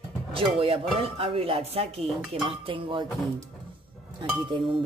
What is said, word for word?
Yo voy a poner a relax aquí. ¿Qué más tengo aquí? Aquí tengo un